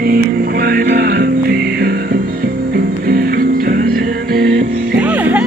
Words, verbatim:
Quite obvious, doesn't it seem